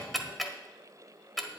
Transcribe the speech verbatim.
(no speech)